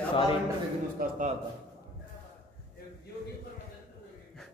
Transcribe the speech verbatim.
सारे इंटरव्यू में उसका उस्ताद था।